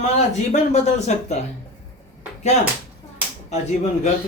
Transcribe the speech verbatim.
हमारा जीवन बदल सकता है। क्या? आजीवन गर्त